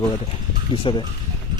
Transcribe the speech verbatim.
बघा ते दिसत आहे.